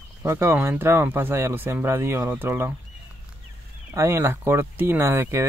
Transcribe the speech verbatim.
Por acá vamos a entrar, vamos a pasar ya los sembradíos al otro lado. Ahí en las cortinas de que